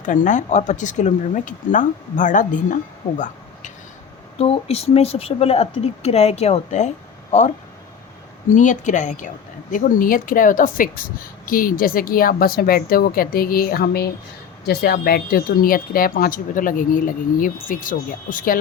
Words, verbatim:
करना है और पच्चीस किलोमीटर में कितना भाड़ा देना होगा। तो इसमें सबसे पहले अतिरिक्त किराया क्या होता है और नियत किराया क्या होता है। देखो नियत किराया होता है फिक्स, कि जैसे कि आप बस में बैठते हो, वो कहते हैं कि हमें जैसे आप बैठते हो तो नियत किराया पाँच रुपये तो लगेंगे ही लगेंगे, ये फिक्स हो गया। उसके अलावा